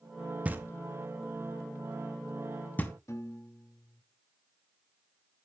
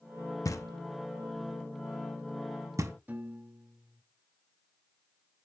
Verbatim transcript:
(no speech)